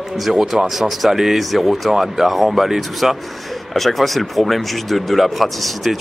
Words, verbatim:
zéro temps à s'installer, zéro temps à, à remballer, tout ça. À chaque fois, c'est le problème juste de, de la praticité.